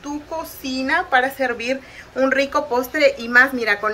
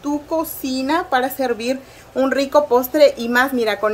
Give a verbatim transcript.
tu cocina para servir un rico postre y más. Mira, con